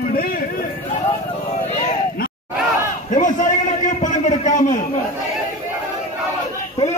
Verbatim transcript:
விவசாயிகளுக்கு பணம் கொடுக்காமல்